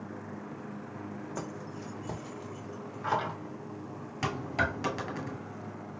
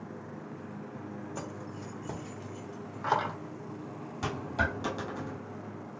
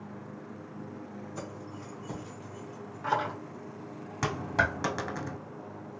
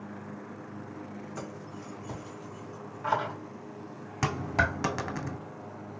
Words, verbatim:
(no speech)